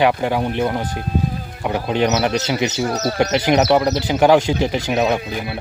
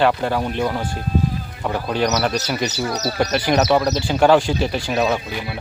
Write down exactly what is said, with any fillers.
આપણે રાઉન્ડ લેવાનો છે. આપણે ખોડિયારમાંના દર્શન કરીશું. ઉપર તરસિંગડા તો આપણે દર્શન કરાવશું તે તરસિંગડાવાળા ખોડિયારમાં